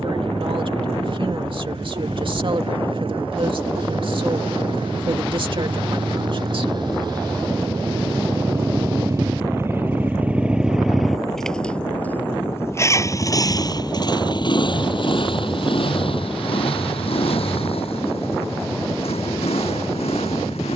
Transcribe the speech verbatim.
for an acknowledgement of a funeral service you have just celebrated for the repose of the King's soul, for the discharge of my conscience.